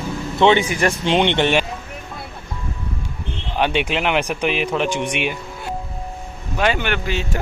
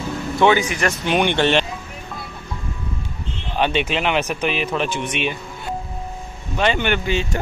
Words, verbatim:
थोड़ी सी जस्ट मुंह निकल जाए। आप देख लेना, वैसे तो ये थोड़ा चूजी है। बाय मेरे बेटा।